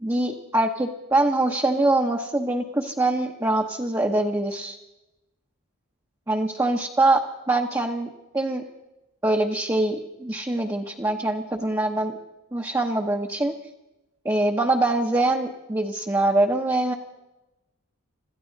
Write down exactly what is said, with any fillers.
Bir erkekten hoşlanıyor olması beni kısmen rahatsız edebilir. Yani sonuçta ben kendim öyle bir şey düşünmediğim için, ben kendi kadınlardan hoşlanmadığım için e, bana benzeyen birisini ararım ve